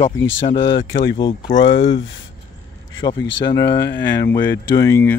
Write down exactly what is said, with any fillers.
Shopping Centre, Kellyville Grove Shopping Centre, and we're doing